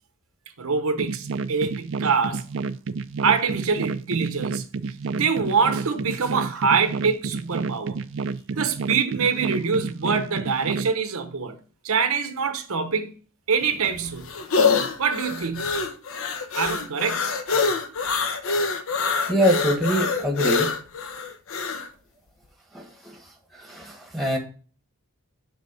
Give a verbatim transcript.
robotics, electric cars, artificial intelligence. They want to become a high tech superpower. The speed may be reduced, but the direction is upward. China is not stopping anytime soon. What do you think? I'm correct? Yeah, I totally agree. And